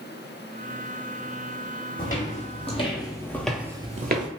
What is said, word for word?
(no speech)